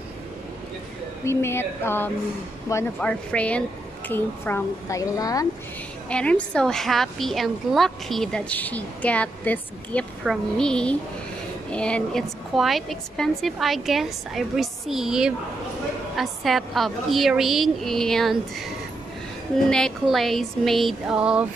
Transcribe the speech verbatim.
We met um, one of our friends came from Thailand, and I'm so happy and lucky that she got this gift from me. And it's quite expensive, I guess. I received a set of earring and necklace made of